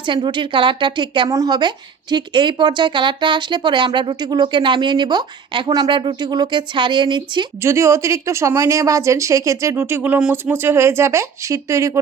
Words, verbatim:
রুটির কালারটা ঠিক কেমন হবে। ঠিক এই পর্যায়ে কালারটা আসলে পরে আমরা রুটিগুলোকে নামিয়ে নিব। এখন আমরা রুটিগুলোকে ছাড়িয়ে নিচ্ছি। যদি অতিরিক্ত সময় নিয়ে ভাজেন সেই ক্ষেত্রে রুটিগুলো মুচমুচে হয়ে যাবে। শীত তৈরি